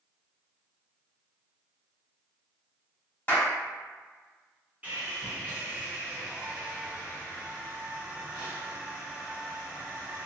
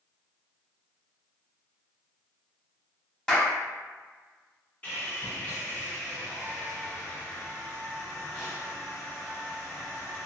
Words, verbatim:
(no speech)